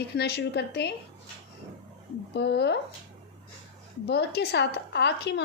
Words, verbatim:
लिखना शुरू करते हैं। ब ब के साथ आ की